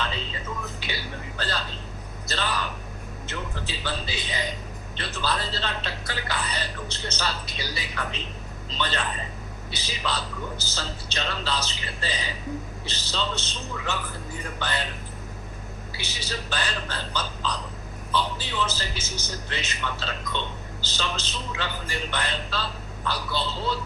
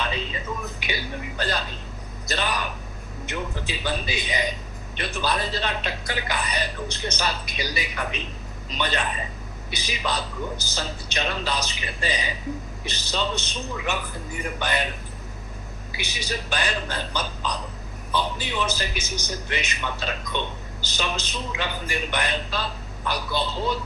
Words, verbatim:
आ रही है तो खेल में भी मजा नहीं। जरा जो प्रतिद्वंदी है, जो तुम्हारे जरा टक्कर का है, तो उसके साथ खेलने का भी मजा है। इसी बात को संत चरण दास कहते हैं कि सब सु रख निर्वैर, किसी से बैर में मत पालो, अपनी ओर से किसी से द्वेष मत रखो। सब सु रख निर्वैरता अगहो